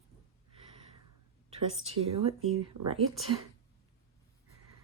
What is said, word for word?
twist to the right.